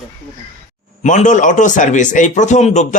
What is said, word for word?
Mondal auto service এই প্রথম ডুবদা